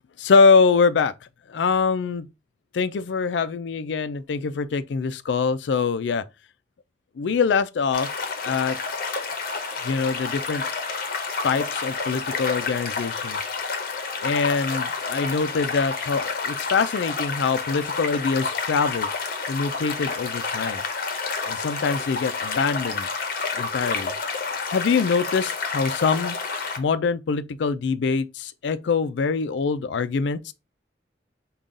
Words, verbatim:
So we're back. Um, thank you for having me again, and thank you for taking this call. So yeah, we left off at you know the different types of political organizations, and I noted that how, it's fascinating how political ideas travel and mutated over time, and sometimes they get abandoned entirely. Have you noticed how some modern political debates echo very old arguments?